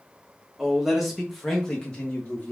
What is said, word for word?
Oh, let us speak frankly, continued Louvieres.